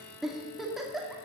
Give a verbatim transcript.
(no speech)